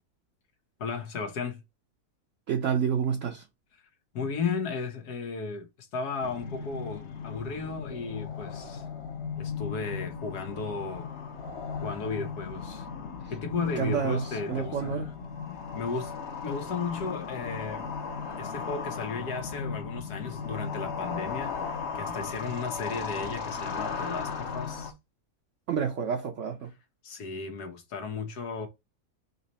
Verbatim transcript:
Hola, Sebastián. ¿Qué tal, Diego? ¿Cómo estás? Muy bien, es- eh, estaba un poco aburrido y pues estuve jugando, jugando videojuegos. ¿Qué tipo de ¿Qué videojuegos andas, te, qué te andas jugando gustan? ahora? Me gus- me gusta mucho eh, este juego que salió ya hace algunos años durante la pandemia, que hasta hicieron una serie de ella que se llama The Last of Us. Hombre, juegazo, juegazo. Sí, me gustaron mucho.